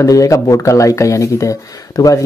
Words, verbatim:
देखिएगा बोर्ड का लाइक का यानी कि तो